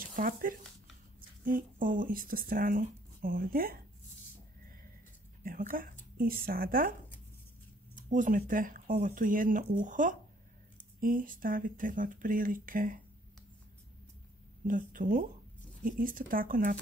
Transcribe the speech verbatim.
papir i ovu istu stranu ovdje. Evo ga. I sada uzmete ovo tu jedno uho i stavite ga otprilike do tu i isto tako napravite